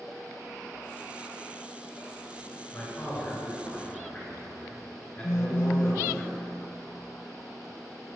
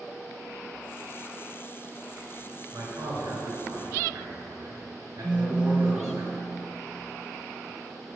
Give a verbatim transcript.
My father is my friend, and the world knows that.